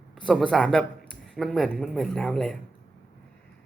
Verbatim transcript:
ผสมผสานแบบมันเหมือนมันเหมือนน้ำอะไร